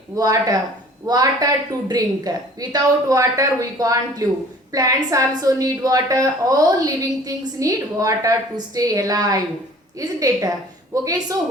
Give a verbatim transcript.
Water. Water to drink. Without water we can't live. Plants also need water. All living things need water to stay alive. Isn't it? Okay, so